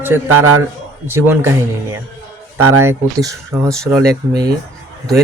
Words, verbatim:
হচ্ছে তারার জীবন কাহিনী নিয়ে। তারা এক অতি সহজ সরল এক মেয়ে,